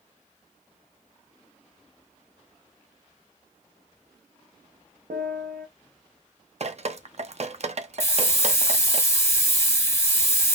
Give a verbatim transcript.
(no speech)